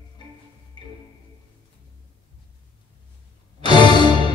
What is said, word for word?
(no speech)